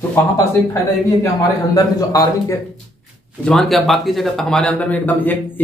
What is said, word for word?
तो वहां पास एक फायदा ये भी है कि हमारे अंदर में जो आर्मी के जवान की आप बात कीजिएगा तो हमारे अंदर में एकदम एक